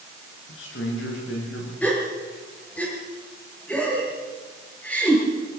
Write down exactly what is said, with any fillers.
Strangers been here before?